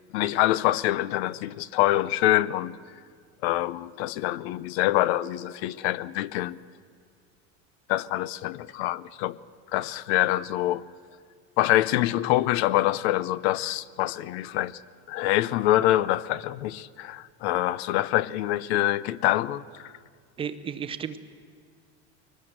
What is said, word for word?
nicht alles, was ihr im Internet sieht, ist toll und schön und ähm, dass sie dann irgendwie selber da diese Fähigkeit entwickeln, das alles zu hinterfragen. Ich glaube, das wäre dann so wahrscheinlich ziemlich utopisch, aber das wäre dann so das, was irgendwie vielleicht helfen würde oder vielleicht auch nicht. Äh, hast du da vielleicht irgendwelche Gedanken? Ich, ich, ich stimme